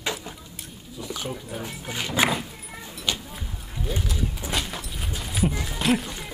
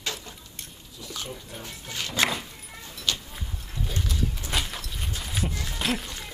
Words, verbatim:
Zo